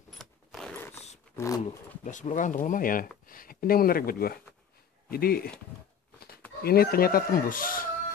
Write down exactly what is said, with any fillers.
sepuluh. Udah sepuluh kantong, lumayan. Ini yang menarik buat gua. Jadi ini ternyata tembus.